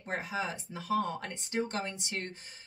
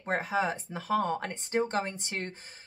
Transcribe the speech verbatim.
where it hurts in the heart, and it's still going to